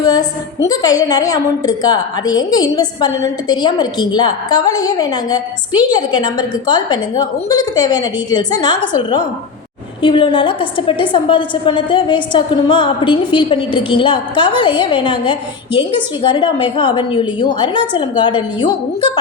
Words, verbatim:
உங்கள் கையில் நிறைய அமௌண்ட் இருக்கா? அதை எங்கே இன்வெஸ்ட் பண்ணணுன்ட்டு தெரியாமல் இருக்கீங்களா? கவலையே வேணாங்க. ஸ்க்ரீனில் இருக்க நம்பருக்கு கால் பண்ணுங்கள். உங்களுக்கு தேவையான டீட்டெயில்ஸை நாங்கள் சொல்கிறோம். இவ்வளோ நாளாக கஷ்டப்பட்டு சம்பாதிச்ச பணத்தை வேஸ்ட் ஆக்கணுமா அப்படின்னு ஃபீல் பண்ணிட்டு இருக்கீங்களா? கவலையே வேணாங்க. எங்கள் ஸ்ரீ கருடா மெகா அவென்யூலையும் அருணாச்சலம் கார்டன்லையும் உங்கள்